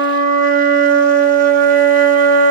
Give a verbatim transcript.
(no speech)